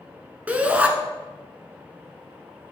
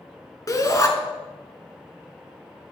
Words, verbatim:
(no speech)